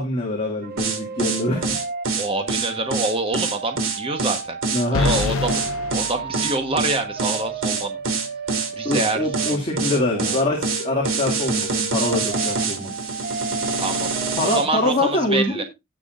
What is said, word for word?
Abimle beraber gezdik yerlere. O abineler o oğlum adam gidiyor zaten. O adam, adam bizi yollar yani sağdan soldan. Rize eğer. O, o, o şekilde de araç araç karşı olmasın. Para da çok karşı olmasın. Tamam. Para, o zaman para rotamız belli.